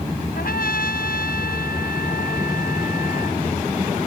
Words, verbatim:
(no speech)